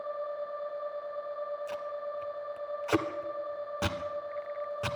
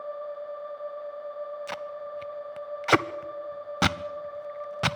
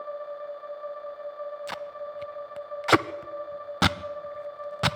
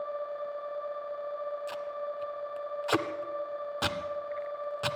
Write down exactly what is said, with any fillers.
(no speech)